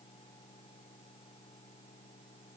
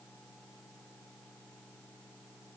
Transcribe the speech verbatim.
(no speech)